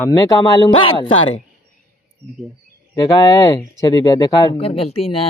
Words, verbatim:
हमें क्या मालूम सारे देखा है छेदी पे देखा गलती ना